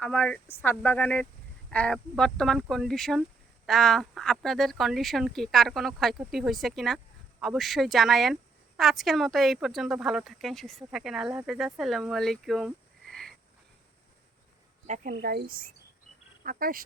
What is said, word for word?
আমার ছাদ বাগানের বর্তমান কন্ডিশন। তা আপনাদের কন্ডিশন কি, কার কোনো ক্ষয়ক্ষতি হয়েছে কিনা অবশ্যই জানায়েন। তো আজকের মতো এই পর্যন্ত, ভালো থাকেন, সুস্থ থাকেন, আল্লাহ হাফেজ, আসসালামু আলাইকুম। দেখেন গাইস, আকাশ